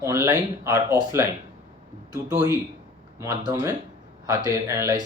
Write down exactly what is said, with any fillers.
online আর offline দুটোই মাধ্যমে হাতের অ্যানালাইজ